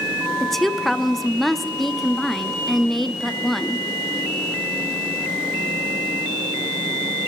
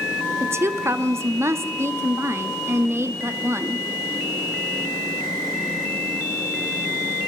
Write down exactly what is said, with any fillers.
The two problems must be combined and made but one.